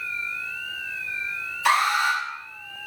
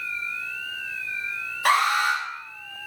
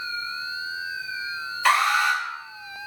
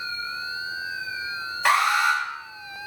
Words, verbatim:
(no speech)